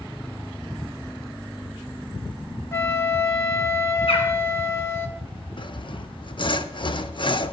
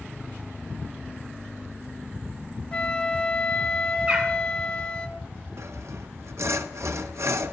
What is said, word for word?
(no speech)